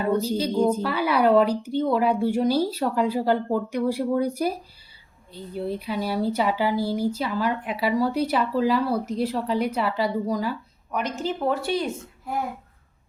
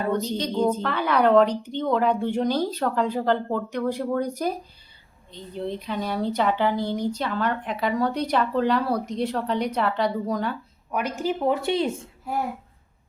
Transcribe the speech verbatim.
আর ওদিকে গোপাল আর অরিত্রী ওরা দুজনেই সকাল সকাল পড়তে বসে পড়েছে। এই যে এখানে আমি চাটা নিয়ে নিচ্ছি, আমার একার মতোই চা করলাম, ওর দিকে সকালে চাটা দেবো না। অরিত্রী পড়ছিস? হ্যাঁ।